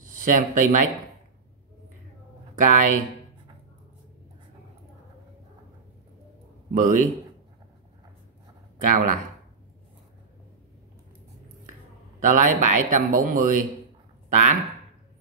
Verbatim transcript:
cm cài bưởi cao lại. Ta lấy bảy trăm bốn mươi tám